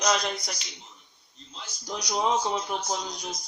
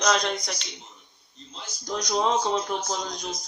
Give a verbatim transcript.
Ah, já disse aqui. Dom João, como eu propôs no